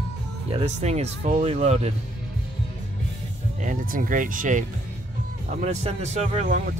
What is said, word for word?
Yeah, this thing is fully loaded and it's in great shape. I'm gonna send this over along with the